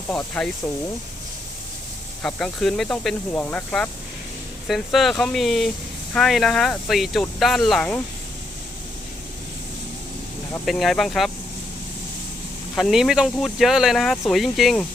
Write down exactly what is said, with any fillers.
ปลอดภัยสูงขับกลางคืนไม่ต้องเป็นห่วงนะครับเซ็นเซอร์เขามีให้นะฮะสี่จุดด้านหลังนะครับเป็นไงบ้างครับคันนี้ไม่ต้องพูดเยอะเลยนะฮะสวยจริงๆ